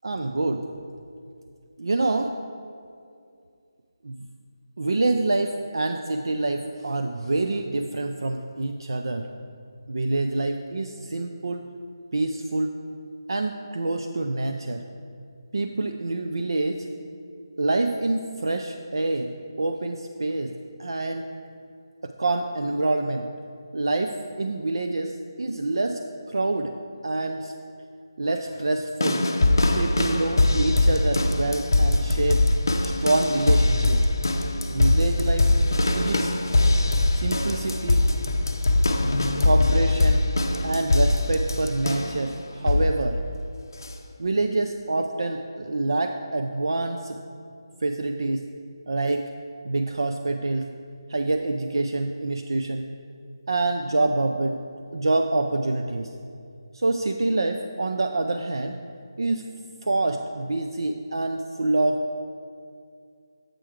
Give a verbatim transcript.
I'm good. You know, village life and city life are very different from each other. Village life is simple, peaceful, and close to nature. People in village live in fresh air, open space, and a calm environment. Life in villages is less crowded and less stressful. People know each other well and share strong relationships. Village life is simplicity, cooperation, and respect for nature. However, villages often lack advanced facilities like big hospitals, higher education institutions, and job, opp- job opportunities. So, city life, on the other hand, is fast, busy, and full of